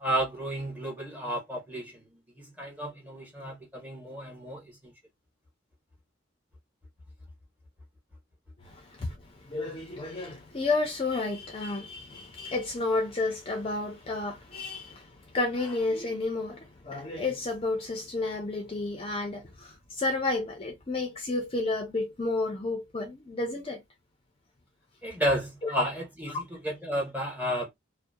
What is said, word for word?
uh, growing global uh, population. These kinds of innovations are becoming more and more essential. You're so right. Um, it's not just about uh, convenience anymore. It's about sustainability and survival. It makes you feel a bit more hopeful, doesn't it? It does. Uh, it's easy to get uh, ba- uh,